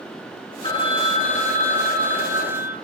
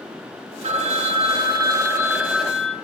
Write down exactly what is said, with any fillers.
(no speech)